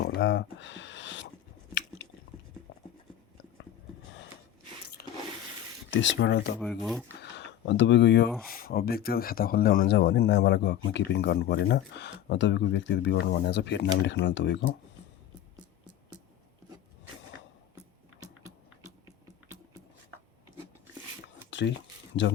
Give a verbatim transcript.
Là. त्यसबाट तपाईको तपाईको यो व्यक्तिगत खाता खोल्दै हुनुहुन्छ भने नाबालकको हकमा केही पनि गर्नु परेन। तपाईको व्यक्तिगत विवरण भनेको चाहिँ फेरि नाम लेख्नु होला तपाईको। थ्री